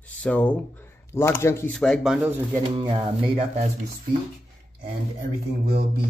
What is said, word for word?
So Lock Junkie swag bundles are getting uh, made up as we speak, and everything will be